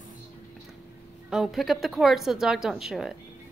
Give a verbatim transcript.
Oh, pick up the cord so the dog don't chew it.